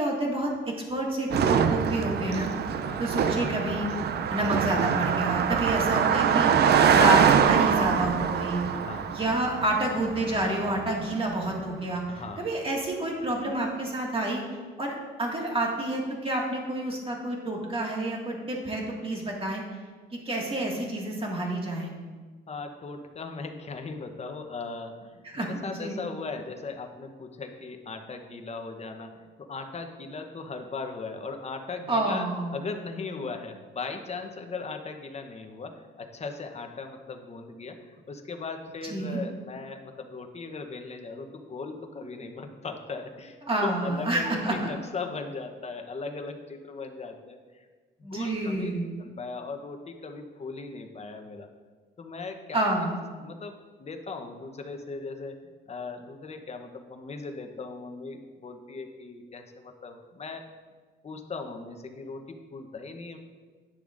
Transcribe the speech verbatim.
होते हैं बहुत एक्सपर्ट से कुक भी होते हैं ना, तो सोचिए कभी नमक ज़्यादा पड़ गया, कभी ऐसा होता है कि दाल में दही ज़्यादा हो गई या आटा गूँथने जा रहे हो, आटा गीला बहुत हो गया। हाँ। कभी ऐसी कोई प्रॉब्लम आपके साथ आई? और अगर आती है तो क्या आपने कोई उसका कोई टोटका है या कोई टिप है तो प्लीज़ बताएँ कि कैसे ऐसी चीज़ें सँभाली जाएँ? अ, टोटका मैं क्या ही बताऊँ अ, मेरे साथ ऐसा जी। हुआ है जैसे आपने पूछा कि आटा गीला हो जाना, तो आटा गीला तो हर बार हुआ है और आटा गीला ओह! अगर नहीं हुआ है, बाय चांस अगर आटा गीला नहीं हुआ, अच्छा से आटा मतलब गूँध गया, उसके बाद फिर जी। मैं मतलब रोटी अगर बेलने जा रहा हूँ, तो गोल तो कभी नहीं बन पाता है। तो आह! अलग-अलग ही नक्शा बन जाता है, अलग-अलग चित्र बन जाते हैं। गोल कभी नहीं जी। बन पाया और रोटी कभी फूल ही नहीं पाया मेरा। तो मैं क्या आह! टिप्स मतलब लेता हूँ दूसरे से जैसे अ, दूसरे क्या मतलब मम्मी से लेता हूँ, मम्मी बोलती है कि कैसे मतलब मैं पूछता हूँ मम्मी से कि रोटी फूलता ही नहीं है।